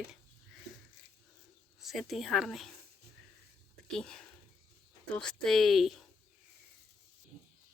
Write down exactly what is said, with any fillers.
Setihan nih. Oke. Toste.